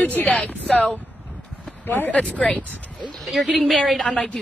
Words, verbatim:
today, so what? That's great. You're getting married on my due